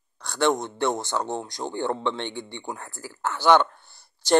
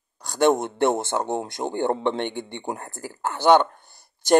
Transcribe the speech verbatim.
خداوه داوه سرقوه مشاو به ربما قد يكون حتى ديك الاحجار